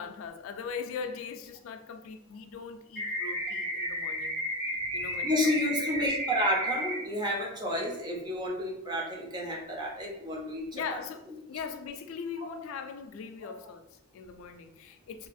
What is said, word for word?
Paranthas. Otherwise, your day is just not complete. We don't eat roti in the morning, you know, when No, it she comes to used to make breakfast. paratha. You have a choice. If you want to eat paratha, you can have paratha. If you want to eat Yeah, chapati, so you can eat yeah, so chapati. basically we won't have any gravy of sorts in the morning. It's